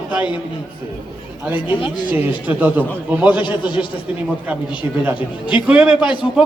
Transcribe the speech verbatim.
tajemnicy. Ale nie idźcie jeszcze do domu, bo może się coś jeszcze z tymi motkami dzisiaj wydarzy. Dziękujemy Państwu.